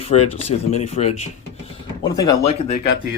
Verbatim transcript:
fridge. Let's see with the mini fridge. One of the things I like is they got these